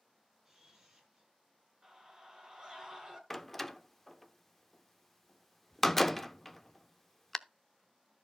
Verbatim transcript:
(no speech)